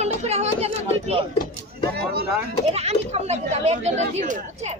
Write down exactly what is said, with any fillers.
করে আমার কেন দিবি এটা আমি খাম না দিতাম একজনের দিবি বুঝছেন